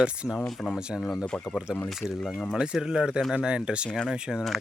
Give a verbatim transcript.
நாம இப்போ நம்ம சேனலில் வந்து பார்க்க போகிறது மலை சீரியல் தாங்க. மலை சீரியலில் அடுத்து என்னென்ன இன்ட்ரெஸ்டிங்கான விஷயம் நடக்குது